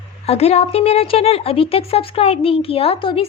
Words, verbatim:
अगर आपने मेरा चैनल अभी तक सब्सक्राइब नहीं किया तो अभी